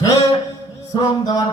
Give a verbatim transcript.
শ্রম দেওয়ার